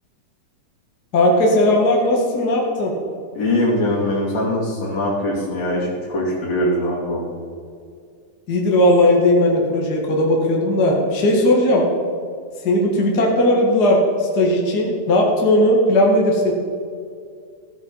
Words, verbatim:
Kanka selamlar, nasılsın, ne yaptın? İyiyim canım benim. Sen nasılsın? Ne yapıyorsun ya? İş güç koşturuyoruz. Ne yapalım? İyidir vallahi, evdeyim, ben de projeye koda bakıyordum da. Bir şey soracağım. Seni bu TÜBİTAK'tan aradılar staj için. Ne yaptın onu? Plan nedir senin?